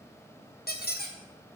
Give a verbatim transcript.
(no speech)